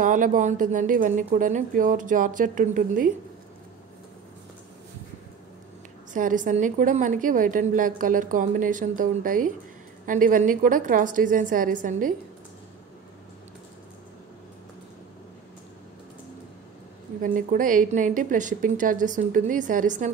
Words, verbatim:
చాలా బాగుంటుందండి. ఇవన్నీ కూడా ప్యూర్ జార్జెట్ ఉంటుంది. శారీస్ అన్నీ కూడా మనకి వైట్ అండ్ బ్లాక్ కలర్ కాంబినేషన్తో ఉంటాయి. అండ్ ఇవన్నీ కూడా క్రాస్ డిజైన్ శారీస్ అండి. ఇవన్నీ కూడా eight ninety plus shipping charges ఉంటుంది. ఈ శారీస్